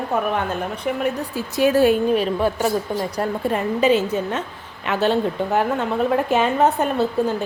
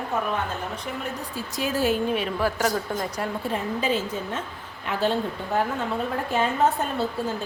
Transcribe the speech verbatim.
കുറവാണല്ലോ. പക്ഷേ നമ്മളിത് സ്റ്റിച്ച് ചെയ്ത് കഴിഞ്ഞ് വരുമ്പോൾ എത്ര കിട്ടുമെന്ന് വെച്ചാൽ നമുക്ക് രണ്ടര ഇഞ്ച് തന്നെ അകലം കിട്ടും. കാരണം നമ്മളിവിടെ ക്യാൻവാസ് എല്ലാം വെക്കുന്നുണ്ടെങ്കിൽ